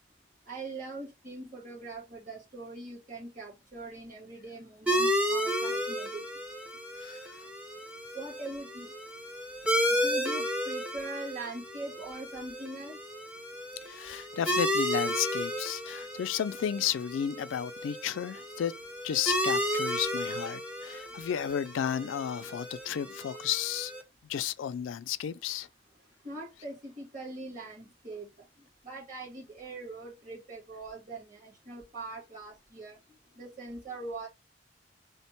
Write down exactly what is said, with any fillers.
I love stream photographer. The story you can capture in everyday moments are fascinating. What about you? Do you prefer landscape or something else? Definitely landscapes. There's something serene about nature that just captures my heart. Have you ever done a photo trip focus just on landscapes? Not specifically landscape, but I did a road trip across the national park last year. The sensor was